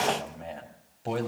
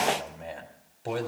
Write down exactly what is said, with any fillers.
Oh man, boy.